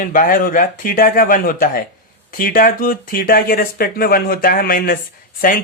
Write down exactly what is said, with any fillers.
बाहर होगा, थीटा का वन होता है, थीटा टू थीटा के रेस्पेक्ट में वन होता है माइनस साइन